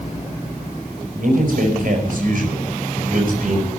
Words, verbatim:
Maintenance maintenance usually, goods being